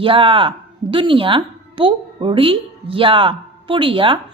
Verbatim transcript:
या दुनिया पुड़िया पुड़िया